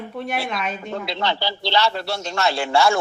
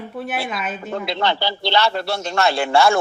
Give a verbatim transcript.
ผู้ใหญ่หลายติค่ะเด็กน้อยแข่งกีฬาไปเบิ่งเด็กน้อยเล่นนะ